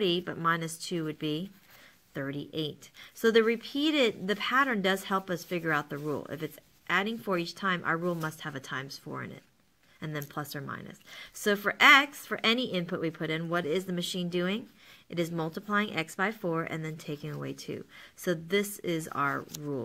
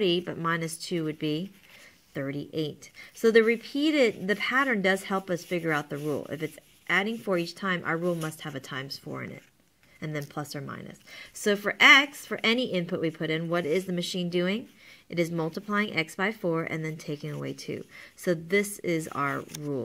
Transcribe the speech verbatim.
but minus two would be thirty-eight. So the repeated, the pattern does help us figure out the rule. If it's adding four each time, our rule must have a times four in it, and then plus or minus. So for x, for any input we put in, what is the machine doing? It is multiplying x by four and then taking away two. So this is our rule.